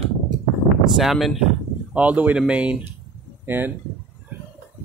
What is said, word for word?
salmon all the way to Maine. And